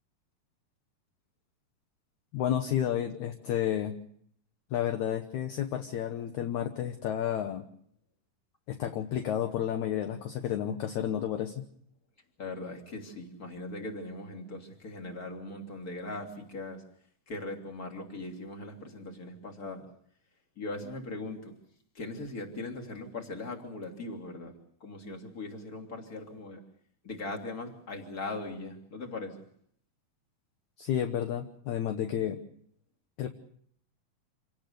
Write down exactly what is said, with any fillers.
Bueno, sí, David, este, la verdad es que ese parcial del martes está, está complicado por la mayoría de las cosas que tenemos que hacer, ¿no te parece? La verdad es que sí. Imagínate que tenemos entonces que generar un montón de gráficas, que retomar lo que ya hicimos en las presentaciones pasadas. Y yo a veces me pregunto, ¿qué necesidad tienen de hacer los parciales acumulativos, verdad? Como si no se pudiese hacer un parcial como de, de cada tema aislado y ya. ¿No te parece? Sí, es verdad. Además de que el,